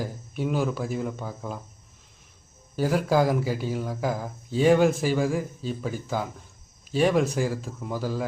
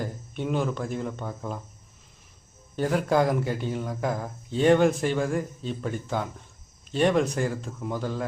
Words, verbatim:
இன்னொரு பதிவில் பார்க்கலாம். எதற்காகன்னு கேட்டிங்கன்னாக்கா, ஏவல் செய்வது இப்படித்தான். ஏவல் செய்கிறதுக்கு முதல்ல